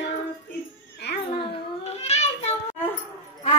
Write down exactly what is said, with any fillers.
Hello. Hello.